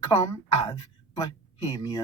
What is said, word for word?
come as Bohemian